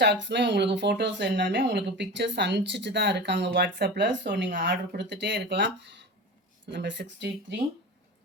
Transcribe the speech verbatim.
ஸ்டாக்ஸ்மே உங்களுக்கு ஃபோட்டோஸ் எல்லாமே உங்களுக்கு பிக்சர்ஸ் அனுப்பிச்சிட்டு தான் இருக்காங்க வாட்ஸ்அப்பில். ஸோ நீங்கள் ஆர்டர் கொடுத்துட்டே இருக்கலாம். Number sixty three